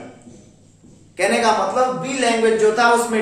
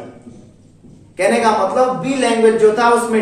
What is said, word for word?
कहने का मतलब बी लैंग्वेज जो था उसमें